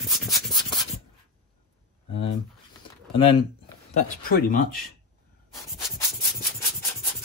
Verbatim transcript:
Um, and then that's pretty much